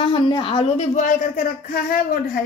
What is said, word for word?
हमने आलू भी बॉयल करके रखा है, वो ढाई